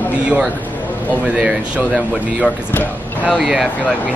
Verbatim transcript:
New York over there and show them what New York is about. Hell yeah, I feel like we